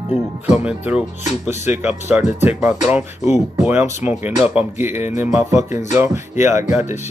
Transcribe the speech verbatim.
Ooh, coming through, super sick, I'm starting to take my throne. Ooh, boy, I'm smoking up, I'm getting in my fucking zone. Yeah, I got this shit.